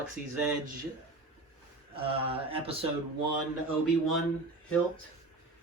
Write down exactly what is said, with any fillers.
Galaxy's Edge, uh, Episode one, Obi-Wan hilt.